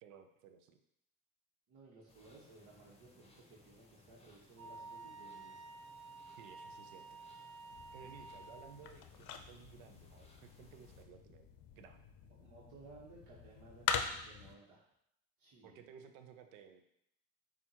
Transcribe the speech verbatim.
pero, pero sí. No, y los jugadores de la mayoría de los que tienen que estar en el las sí, eso sí es cierto. Pero mira, yo hablando de motos grandes, ¿no? ¿Qué te gustaría tener? Grande. Moto grande, K T M, no da. Sí. ¿Por qué te gusta tanto K T M?